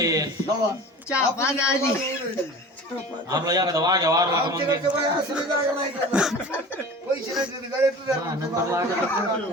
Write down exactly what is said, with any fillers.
आपला या वाघ्या वाढला पैसे